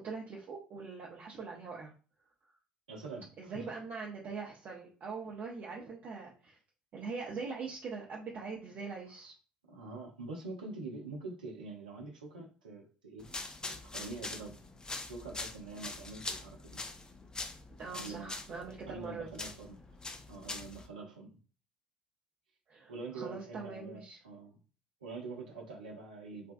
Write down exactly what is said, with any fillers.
وطلعت لفوق وال- والحشوة اللي عليها وقع. يا سلام. ازاي بقى امنع ان ده يحصل؟ اه والله، عارف انت، اللي هي زي العيش كده، قبت عادي زي العيش. اه بص، ممكن تجيبي، ممكن ت... يعني لو عندك شوكة ت... ت... ايه تخرميها كده بشوكة بحيث ان هي ما تعملش الحركة دي اه قبل ما صح، هعمل كده قبل ما المرة دي. ندخلها الفرن. اه قبل ما ندخلها الفرن. ولو انت بقى خلاص بتحبي تمام عليها، مش اه ولو انت ممكن تحطي عليها بقى اي